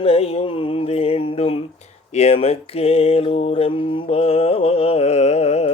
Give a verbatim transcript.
வேண்டும் எமக்கேலூரெம்பாவாய்.